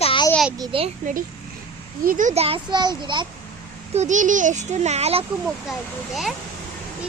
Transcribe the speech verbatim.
ಕಾಯಾಗಿದೆ ನೋಡಿ. ಇದು ದಾಸವಾಳ ಗಿಡ, ತುದಿಲಿ ಎಷ್ಟು ನಾಲ್ಕು ಮೊಗ್ಗಾಗಿದೆ.